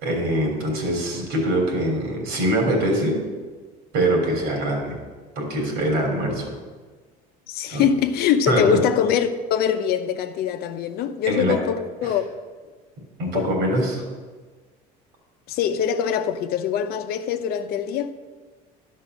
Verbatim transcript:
Eh, entonces, yo creo que sí me apetece, pero que sea grande, porque es el almuerzo, ¿no? Sí. O sea, te gusta comer, comer bien de cantidad también, ¿no? Yo En soy el, un poquito, un poco menos. sí, soy de comer a poquitos, igual más veces durante el día,